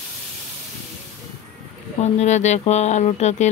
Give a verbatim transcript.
বন্ধুরা দেখো আলুটাকে